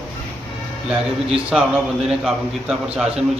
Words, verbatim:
ਲੈ ਕੇ ਵੀ ਜਿਸ ਹਿਸਾਬ ਨਾਲ ਬੰਦੇ ਨੇ ਕੰਮ ਕੀਤਾ ਪ੍ਰਸ਼ਾਸਨ ਨੂੰ